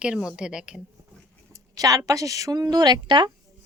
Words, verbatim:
বাক্যের মধ্যে দেখেন চারপাশে সুন্দর একটা